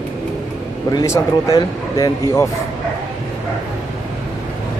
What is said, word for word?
Release ang throttle, then i-off.